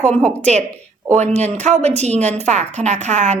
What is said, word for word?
คมหกเจ็ดโอนเงินเข้าบัญชีเงินฝากธนาคาร